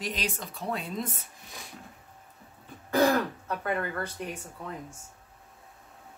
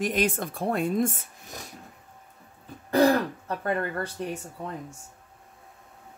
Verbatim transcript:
The Ace of Coins. Upright or reverse, the Ace of Coins.